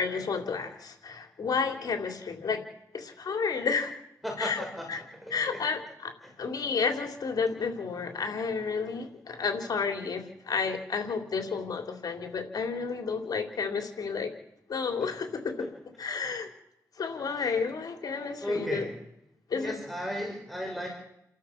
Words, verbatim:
I just want to ask, why chemistry? Like, it's hard. I, I, me as a student before, I really, I'm sorry if I, I hope this will not offend you, but I really don't like chemistry. Like, no. So why? Why chemistry? That Okay. is it? Because I I like